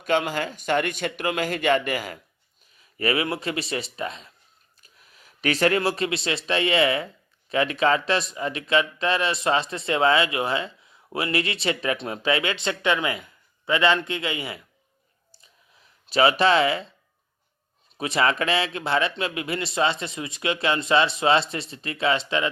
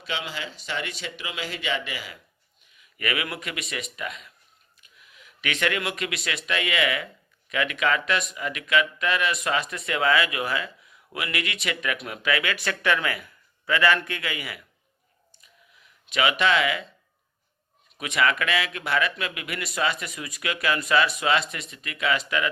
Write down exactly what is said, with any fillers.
कम है, शहरी क्षेत्रों में ही ज़्यादा है। यह भी मुख्य विशेषता है। तीसरी मुख्य विशेषता यह है कि अधिकतर अधिकतर स्वास्थ्य सेवाएं जो है वो निजी क्षेत्र में, प्राइवेट सेक्टर में प्रदान की गई हैं। चौथा है, कुछ आंकड़े हैं कि भारत में विभिन्न स्वास्थ्य सूचकों के अनुसार स्वास्थ्य स्थिति का स्तर